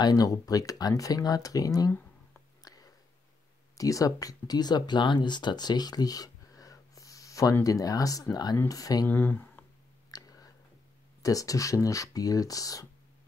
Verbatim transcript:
eine Rubrik Anfängertraining. Dieser, dieser Plan ist tatsächlich von den ersten Anfängen des Tischtennisspiels